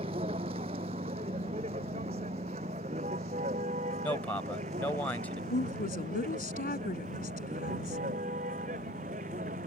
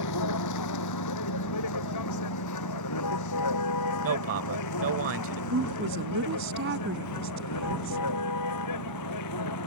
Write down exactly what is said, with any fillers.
No, Papa. No wine today. Ruth was a little staggered at this deliverance.